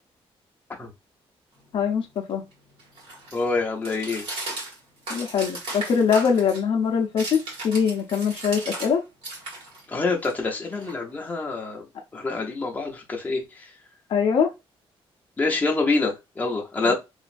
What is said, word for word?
هاي مصطفى. هاي عاملة ايه؟ كله حلو. فاكر اللعبة اللي لعبناها المرة اللي فاتت؟ تيجي نكمل شوية أسئلة؟ اه هي بتاعت الأسئلة اللي لعبناها واحنا قاعدين مع بعض في الكافيه. أيوه. ماشي يلا بينا، يلا أنا